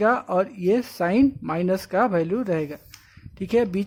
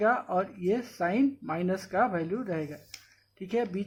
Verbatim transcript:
का और ये साइन माइनस का वैल्यू रहेगा। ठीक है, बीच